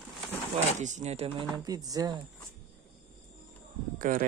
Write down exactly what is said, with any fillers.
Wah, di sini ada mainan pizza. Keren.